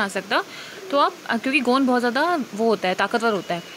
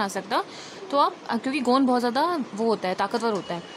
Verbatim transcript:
आ सकता, तो आप क्योंकि गोंद बहुत ज़्यादा वो होता है, ताकतवर होता है,